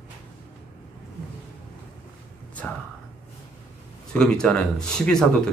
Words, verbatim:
자, 지금 있잖아요. 십이사도